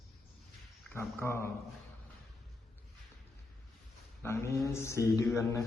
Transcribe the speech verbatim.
ครับก็หลังนี้สี่เดือนนะ